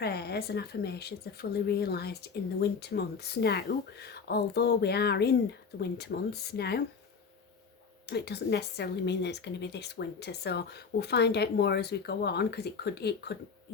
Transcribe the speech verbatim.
prayers and affirmations are fully realised in the winter months. Now, although we are in the winter months now, it doesn't necessarily mean that it's going to be this winter, so we'll find out more as we go on, because it could it could